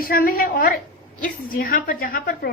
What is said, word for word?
दिशा में है और इस यहाँ पर जहाँ पर